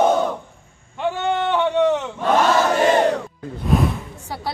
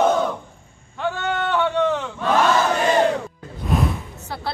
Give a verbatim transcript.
हर हर महादेव। सकल